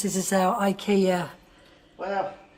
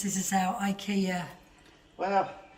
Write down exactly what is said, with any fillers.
This is our IKEA. Well,